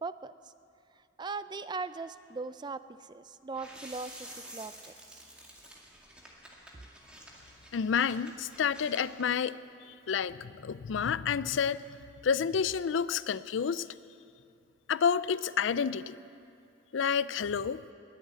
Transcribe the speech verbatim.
purpose. Uh, they are just dosa pieces, not philosophical objects. And mine started at my like Upma and said, presentation looks confused about its identity. Like, hello,